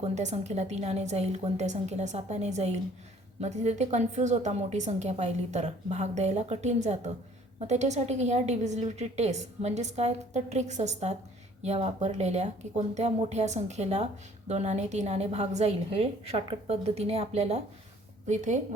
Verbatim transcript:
कोणत्या संख्येला तीनाने जाईल, कोणत्या संख्येला साताने जाईल. मग तिथे ते कन्फ्यूज होता, मोठी संख्या पाहिली तर भाग द्यायला कठीण जातं. मग त्याच्यासाठी ह्या डिव्हिजिबिलिटी टेस्ट म्हणजेच काय तर ट्रिक्स असतात या वापरलेल्या, की कोणत्या मोठ्या संख्येला दोनाने तीनाने भाग जाईल हे शॉर्टकट पद्धतीने आपल्याला इथे